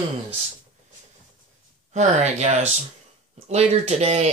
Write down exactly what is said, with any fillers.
Alright guys, later today